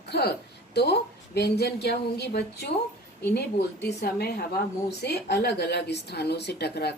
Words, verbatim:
ख। तो व्यंजन क्या होंगी बच्चों? इन्हें बोलते समय हवा मुंह से अलग अलग स्थानों से टकरा